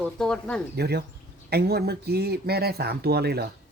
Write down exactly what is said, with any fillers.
ตัวโตดมันเดี๋ยวเดี๋ยวไอ้งวดเมื่อกี้แม่ได้สามตัวเลยเหรอ